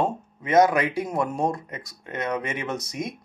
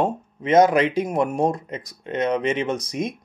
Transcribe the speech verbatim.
Now we are writing one more ex uh, variable c.